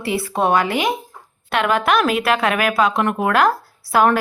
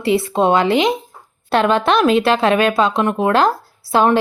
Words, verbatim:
తీసుకోవాలి. తర్వాత మిగతా కరివేపాకును కూడా సౌండ్